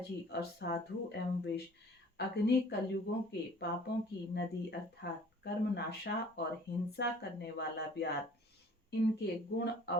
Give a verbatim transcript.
जी और साधु एवं वेश अग्नि कलयुगों के पापों की नदी अर्थात कर्मनाशा और हिंसा करने वाला व्याध, इनके गुण